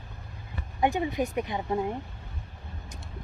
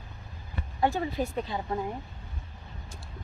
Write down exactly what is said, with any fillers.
अल्छबल face देखाएर बनाएँ।